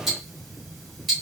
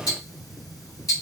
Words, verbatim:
(no speech)